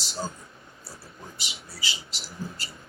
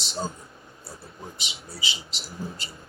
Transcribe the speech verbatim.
of, of the works, nations, emerging